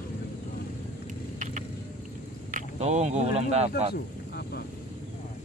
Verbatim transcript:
Tunggu belum dapat.